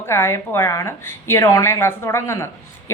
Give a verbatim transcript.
ഒക്കെ ആയപ്പോഴാണ് ഈ ഒരു ഓൺലൈൻ ക്ലാസ് തുടങ്ങുന്നത്. ഈ